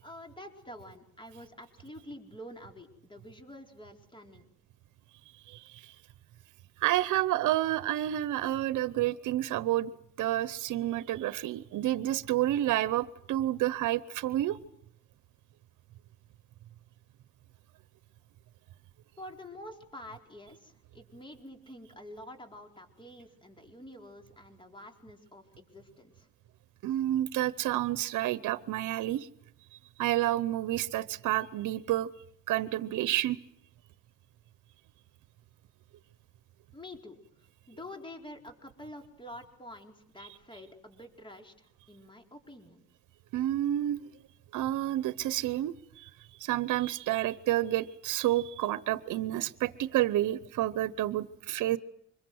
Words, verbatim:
Uh, that's the one. I was absolutely blown away. The visuals were stunning. I have uh, I have heard uh, great things about the cinematography. Did the story live up to the hype for you? For the most part, yes, it made me think a lot about our place in the universe and the vastness of existence. Mm, that sounds right up my alley. I love movies that spark deeper contemplation. Me too, though there were a couple of plot points that felt a bit rushed, in my opinion. Mm, uh, that's a shame. Sometimes director get so caught up in a spectacle way, forget about face.